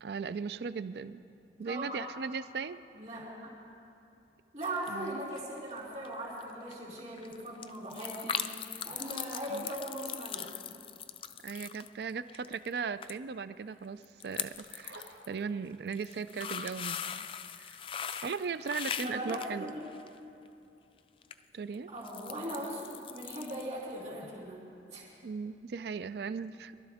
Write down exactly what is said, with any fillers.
آه لا دي مشهورة جدا. زي نادية، عارفة نادية السيد؟ لا لا عارفة نادية السيد، عارفة وعارفة منى شرشابي وفاطمة ضحاكي. أنا هي كده مصر. هي كانت هي جت فترة كده ترند وبعد كده خلاص آه، تقريبا نادية السيد كانت الجو ده. عمر هي بصراحة الاتنين أجواء حلوة. فيكتوريا اه واحنا بنحب هيئات الغير. دي حقيقة فعلا.